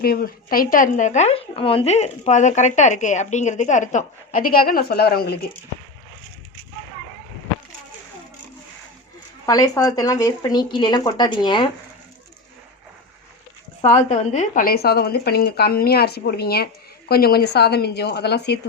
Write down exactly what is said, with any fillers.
இப்படி டைட்டாக இருந்தாக்கா நம்ம வந்து இப்போ அதை கரெக்டாக இருக்குது அப்படிங்கிறதுக்கு அர்த்தம். அதுக்காக நான் சொல்ல வரேன் உங்களுக்கு. பழைய சாதத்தையெல்லாம் வேஸ்ட் பண்ணி கீழேலாம் கொட்டாதீங்க. சாதத்தை வந்து பழைய சாதம் வந்து இப்போ நீங்கள் கம்மியாக அரிசி போடுவீங்க, கொஞ்சம் கொஞ்சம் சாதம் மிஞ்சும், அதெல்லாம் சேர்த்து